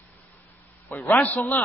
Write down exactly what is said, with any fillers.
We wrestle not